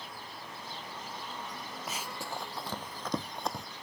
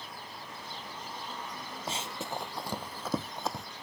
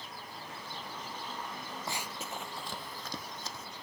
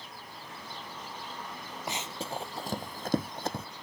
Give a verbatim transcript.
(no speech)